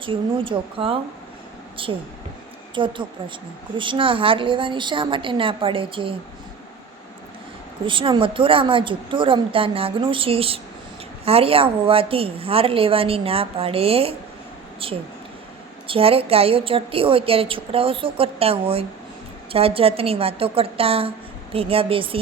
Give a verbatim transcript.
જીવનું જોખમ છે. ચોથો પ્રશ્ન, કૃષ્ણ હાર લેવાની શા માટે ના પાડે છે? કૃષ્ણ મથુરામાં જુઠ્ઠું રમતા નાગનું શીશ હાર્યા હોવાથી હાર લેવાની ના પાડે છે. જ્યારે ગાયો ચરતી હોય ત્યારે છોકરાઓ શું કરતા હોય? જાત જાતની વાતો કરતા, ભેગા બેસી